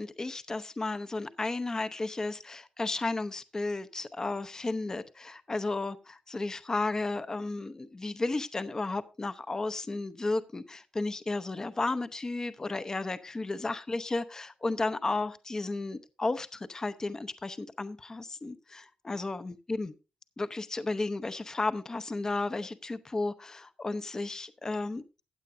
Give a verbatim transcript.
und ich, dass man so 'n einheitliches Erscheinungsbild, äh, findet. Also, so die Frage, ähm, wie will ich denn überhaupt nach außen wirken? Bin ich eher so der warme Typ oder eher der kühle, sachliche? Und dann auch diesen Auftritt halt dementsprechend anpassen. Also, eben wirklich zu überlegen, welche Farben passen da, welche Typo und sich, ähm